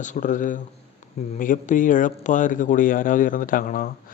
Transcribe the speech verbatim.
சொல்கிறது மிகப்பெரிய இழப்பாக இருக்கக்கூடிய யாராவது இறந்துட்டாங்கன்னா